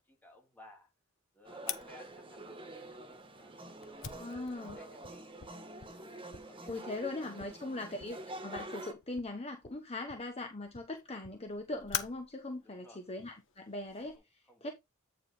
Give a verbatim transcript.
chính cả ông bà, bạn bè thân Ôi thế luôn hả? Nói chung là cái bạn sử dụng tin nhắn là cũng khá là đa dạng mà cho tất cả những cái đối tượng đó, đúng không? Chứ không phải là Đúng chỉ rồi. giới hạn bạn bè đấy. Không không Thế